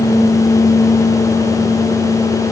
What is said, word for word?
(no speech)